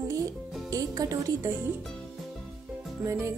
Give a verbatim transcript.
एक कटोरी दही मैंने